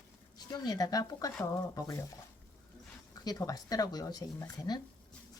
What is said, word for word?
식용유에다가 볶아서 먹으려고. 그게 더 맛있더라고요, 제 입맛에는.